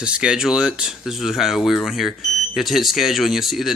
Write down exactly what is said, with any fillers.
to schedule it. This was kind of a weird one here. You have to hit schedule and you'll see the